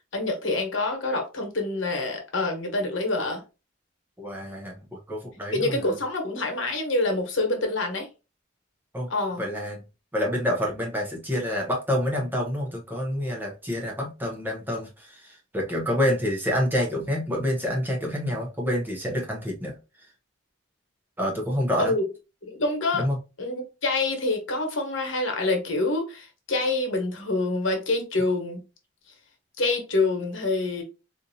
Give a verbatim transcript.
Ở Nhật thì An có có đọc thông tin là, ờ, người ta được lấy vợ. Wow! Ôi, câu phục đấy Kiểu như, cái luôn cuộc hả? sống nó cũng thoải mái giống như là mục sư bên Tin Lành ấy. Ồ, Ờ. vậy là vậy là bên đạo Phật bên bà sẽ chia ra là Bắc Tông với Nam Tông, đúng không? Tôi có nghe là chia ra Bắc Tông, Nam Tông, rồi, kiểu, có bên thì sẽ ăn chay kiểu khác, mỗi bên sẽ ăn chay kiểu khác nhau á, có bên thì sẽ được ăn thịt nữa. Ờ, tôi cũng không rõ lắm, Ừ, cũng đúng có không? ừm, chay thì có phân ra hai loại là, kiểu, chay bình thường và chay trường. Chay trường thì